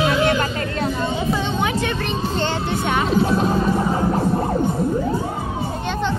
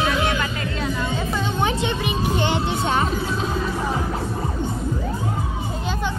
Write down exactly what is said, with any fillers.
A minha bateria não. Foi um monte de brinquedo já.